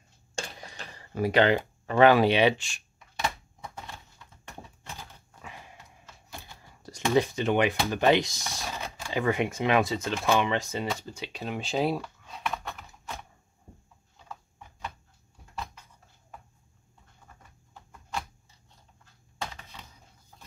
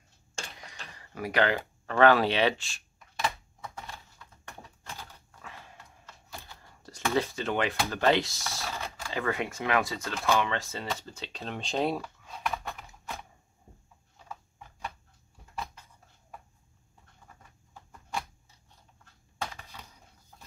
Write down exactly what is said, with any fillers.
And we go around the edge, just lift it away from the base. Everything's mounted to the palm rest in this particular machine.